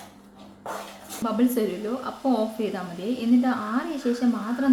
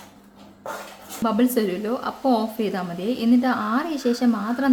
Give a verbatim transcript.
Bubbles വരുമല്ലോ, അപ്പോൾ of ചെയ്താൽ മതി. എന്നിട്ട് ആറിയ ശേഷം മാത്രം